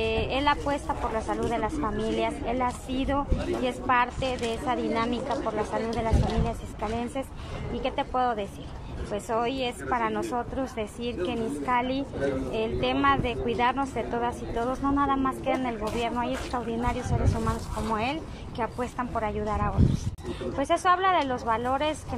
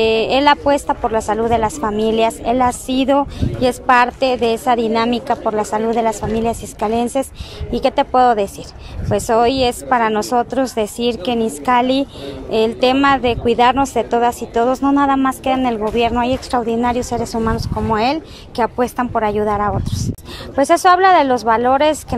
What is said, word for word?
Él apuesta por la salud de las familias, él ha sido y es parte de esa dinámica por la salud de las familias izcalenses. ¿Y qué te puedo decir? Pues hoy es para nosotros decir que en Izcali el tema de cuidarnos de todas y todos no nada más queda en el gobierno, hay extraordinarios seres humanos como él que apuestan por ayudar a otros. Pues eso habla de los valores que